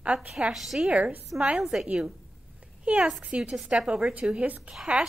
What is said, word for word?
A cashier smiles at you. He asks you to step over to his cash